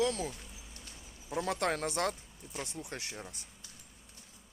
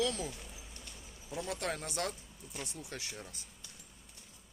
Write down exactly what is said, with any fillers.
Тому промотай назад і прослухай ще раз.